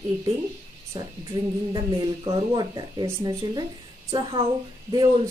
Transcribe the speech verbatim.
eating, sorry, drinking the milk or water. Yes, no children. So how they also